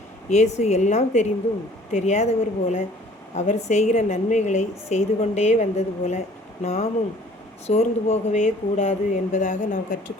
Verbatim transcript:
இயேசு எல்லாம் தெரிந்தும் தெரியாதவர் போல அவர் செய்கிற நன்மைகளை செய்து கொண்டே வந்தது போல நாமும் சோர்ந்து போகவே கூடாது என்பதாக நாம் கற்றுக்கொள்ள